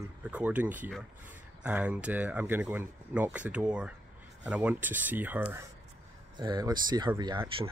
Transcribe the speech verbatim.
recording here, and uh, I'm going to go and knock the door, and I want to see her, uh, let's see her reaction.